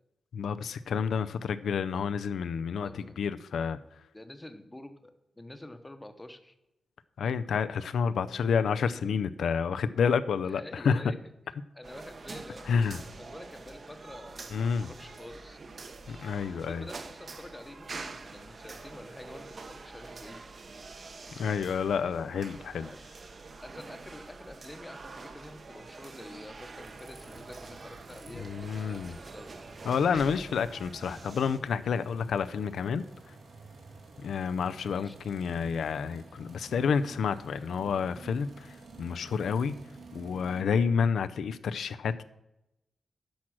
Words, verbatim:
ما بس الكلام ده من فترة كبيرة، لأن هو نزل من من وقت كبير ف ده نزل بورو، من نزل ألفين وأربعتاشر. أي أنت عارف ألفين وأربعتاشر دي يعني عشر سنين، أنت واخد بالك ولا لأ؟ ايوه ايوه، انا واخد بالي اه. خلي بالك كان بقالي فتره ما امم. اتفرجش خالص. أيوه الفيلم أيوه. ده انا اصلا اتفرج عليه من سنتين ولا حاجه، وانا ما اتفرجتش عليه من بعيد. أيوه، لأ لأ، حلو حلو. اصلا اخر اخر افلامي عشان الحاجات اللي هي مش بتبقى مشهوره زي فاست اند فيريس والاجزاء اللي اتفرجت عليها القديمه امم. الجديده اه لا، أنا ماليش في الأكشن بصراحة. طب أنا ممكن أحكي لك، أقول لك على فيلم كمان. آه، ما اعرفش بقى، ماشي. ممكن ي- يعني يكون، بس تقريبا انت سمعته، يعني هو فيلم مشهور قوي ودايما هتلاقيه في ترشيحات